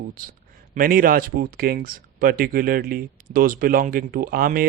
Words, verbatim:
Many Rajput kings, particularly those belonging to Amer